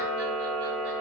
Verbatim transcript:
(no speech)